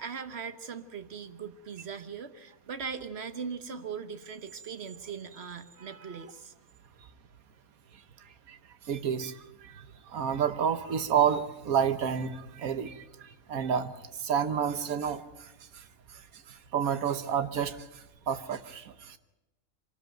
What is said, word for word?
I have had some pretty good pizza here, but I imagine it's a whole different experience in uh, Naples. It is. Uh, the top is all light and airy, and uh, San Marzano tomatoes are just perfect.